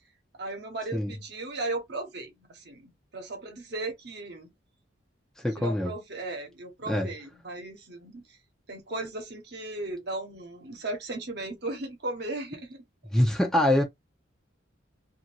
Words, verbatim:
Aí o meu marido Sim. pediu e aí eu provei, assim, pra, só pra dizer que, Você que eu comeu. provei, é, eu É. provei. Mas tem coisas assim que dá um, um certo sentimento em comer. Ah, é